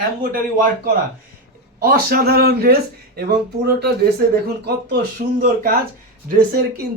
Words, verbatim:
embroidery work করা অসাধারণ dress এবং পুরোটা ড্রেসে দেখুন কত সুন্দর কাজ ড্রেসের কিন্তু